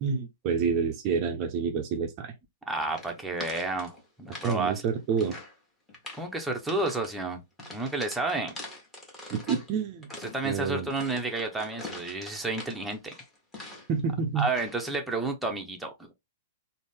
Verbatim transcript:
Pues sí, sí era el Pacífico, sí le sabe. Ah, para que vean. Lo Ah, pero muy probás. suertudo. ¿Cómo que suertudo, socio? Uno que le sabe. Usted también se ha suertudo, no significa yo también, socio. Yo sí soy inteligente. A ver, entonces le pregunto, amiguito.